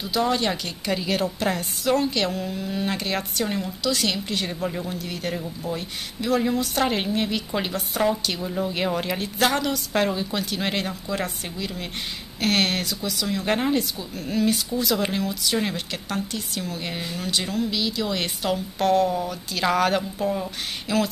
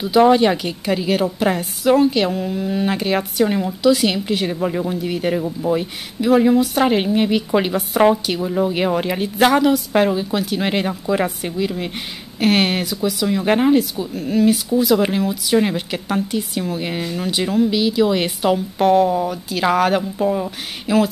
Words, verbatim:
tutorial che caricherò presto, che è una creazione molto semplice che voglio condividere con voi. Vi voglio mostrare i miei piccoli pastrocchi, quello che ho realizzato. Spero che continuerete ancora a seguirmi eh, su questo mio canale. Scu- mi scuso per l'emozione perché è tantissimo che non giro un video e sto un po' tirata, un po' emozionata